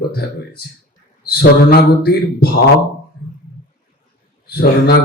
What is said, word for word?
কথা রয়েছে। শরণাগতির ভাব, শরণাগতি